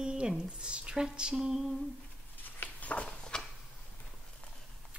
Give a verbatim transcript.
And he's stretching.